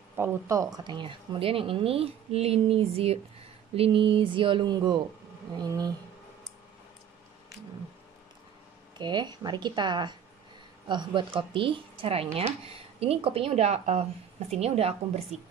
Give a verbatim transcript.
poluto katanya. Kemudian yang ini Linizio, Liniziolungo. Nah ini. Oke, mari kita uh, buat kopi. Caranya, ini kopinya udah, uh, mesinnya udah aku bersihkan.